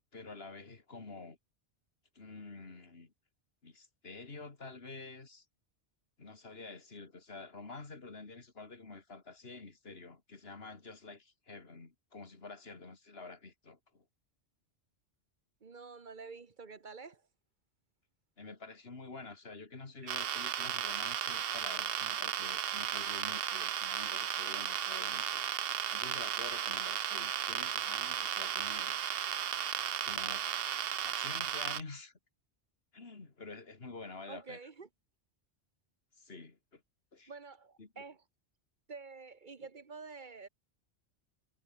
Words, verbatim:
pero a la vez es como mm, misterio, tal vez. No sabría decirte, o sea, romance, pero también tiene su parte como de fantasía y misterio, que se llama Just Like Heaven, como si fuera cierto, no sé si la habrás visto. No, no la he visto. ¿Qué tal es? Eh, me pareció muy buena, o sea, yo que no soy de ver películas de romance, esta la verdad es que me pareció, me pareció mucho, al final me pareció demasiado bonita. Entonces la puedo recomendar full. Tiene sus años, o sea, tiene como cinco años, pero es, es muy buena, vale la Ok. pena. Sí. Bueno, este, ¿y qué tipo de